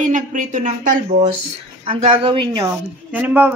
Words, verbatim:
Nagprito ng talbos, ang gagawin nyo, halimbawa